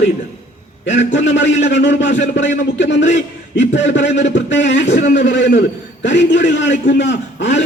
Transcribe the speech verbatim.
അറിയില്ല. എനക്കൊന്നും അറിയില്ല. കണ്ണൂർ ഭാഷയിൽ പറയുന്ന മുഖ്യമന്ത്രി ഇപ്പോൾ പറയുന്ന ഒരു പ്രത്യേക ആക്ഷൻ എന്ന് പറയുന്നത് കരിങ്കൊടി കാണിക്കുന്ന ആളുകൾ